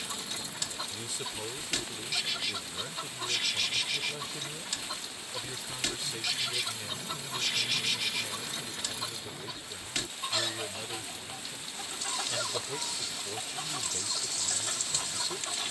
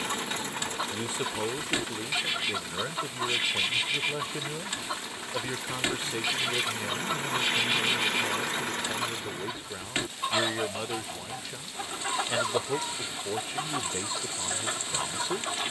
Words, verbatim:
You suppose the police have ignorant of your acquaintance with Lestemure? Of your conversation with him when you came in the car to the corner of the waste ground near your mother's wine shop? And of the hopes of fortune you based upon his promises?